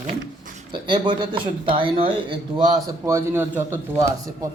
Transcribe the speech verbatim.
তো এই বইটাতে শুধু তাই নয়, এই দোয়া আছে, প্রয়োজনীয় যত দোয়া আছে